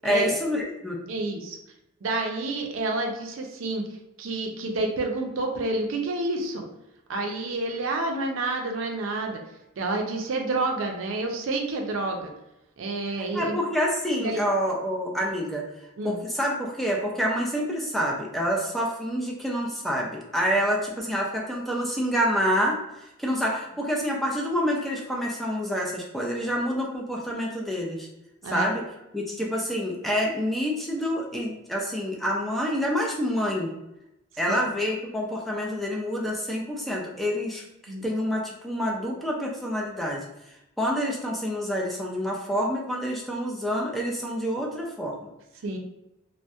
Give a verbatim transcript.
É isso mesmo. É isso. Daí ela disse assim que que daí perguntou para ele: "O que que é isso?". Aí ele: "Ah, não é nada, não é nada". Daí ela disse: "É droga, né? Eu sei que é droga". É, É e, porque assim, e- ó, ó, amiga, porque hum, sabe por quê? Porque a mãe sempre sabe, ela só finge que não sabe. Aí ela, tipo assim, ela fica tentando se enganar que não sabe. Porque assim, a partir do momento que eles começam a usar essas coisas, eles já mudam o comportamento deles, é, sabe? E tipo assim, é nítido e assim, a mãe, ainda mais mãe, ela sim. vê que o comportamento dele muda cem por cento. Eles têm uma, tipo, uma dupla personalidade. Quando eles estão sem usar, eles são de uma forma, e quando eles estão usando, eles são de outra forma. Sim.